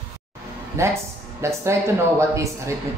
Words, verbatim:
Next, let's try to know what is arithmetic.